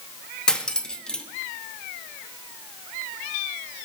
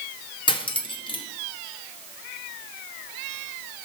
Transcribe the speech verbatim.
(no speech)